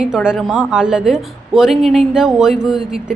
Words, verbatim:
தொடருமா அல்லது ஒருங்கிணைந்த ஓய்வூதிய